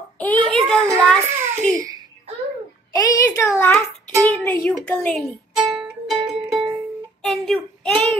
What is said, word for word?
A is the last key. A is the last key in the ukulele. And you, A